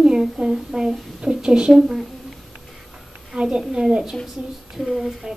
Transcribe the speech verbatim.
America by Patricia Martin. I didn't know that jumpsuits tools by